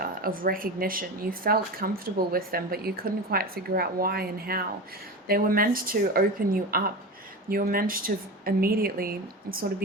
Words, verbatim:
uh, of recognition. You felt comfortable with them, but you couldn't quite figure out why and how. They were meant to open you up. You were meant to immediately sort of be